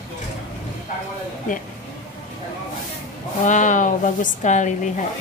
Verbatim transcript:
Ya. Wow, bagus sekali, lihat.